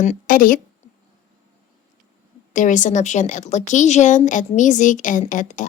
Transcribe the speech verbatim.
edit. There is an option at location, at music, and at